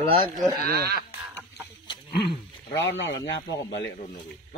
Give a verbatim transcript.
Lagu. Rono lho nyapa kok balik rono kuwi.